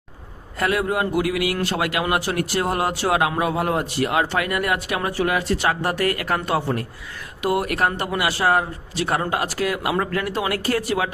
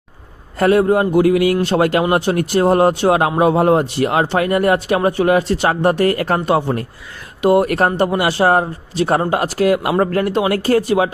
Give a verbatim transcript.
Hello everyone, good evening. সবাই কেমন আছো? নিশ্চয়ই ভালো আছো, আর আমরাও ভালো আছি। আর ফাইনালি আজকে আমরা চলে আসছি চাকদাতে একান্ত আপনে। তো একান্ত আপনে আসার যে কারণটা, আজকে আমরা বিরিয়ানি তো অনেক খেয়েছি, বাট